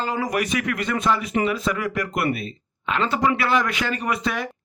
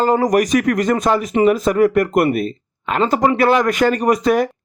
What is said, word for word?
YCP విజయం సాధిస్తుందని survey పేర్కొంది. అనంతపురం జిల్లా విషయానికి వస్తే